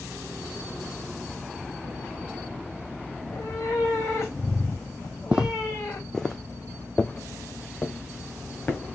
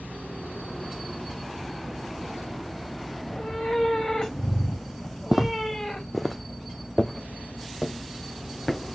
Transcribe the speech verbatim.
(no speech)